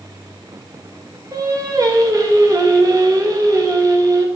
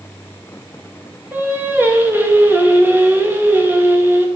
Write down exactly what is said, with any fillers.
(no speech)